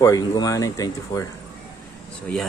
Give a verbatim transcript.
yung gumana yung twenty-four. So yan.